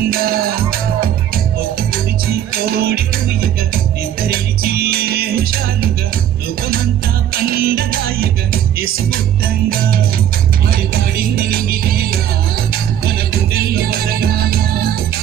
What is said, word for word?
పొద్దుడిచి కోడిపోయగా నిద్రడిచి హుషారుగా లోకమంతా పండగాయగా ఎసుగుట్టంగా మరి వాడింది